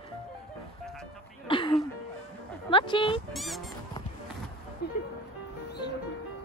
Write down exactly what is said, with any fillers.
マッチー